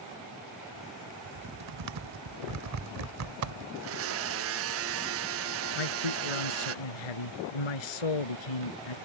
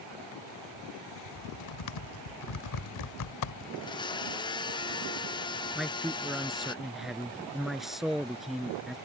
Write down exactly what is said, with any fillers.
My feet were uncertain and heavy, and my soul became as